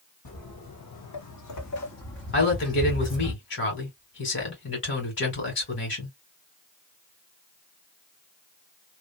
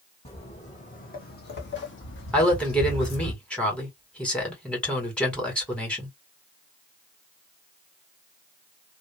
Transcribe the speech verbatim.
"I let them get in with me, Charlie," he said, in a tone of gentle explanation.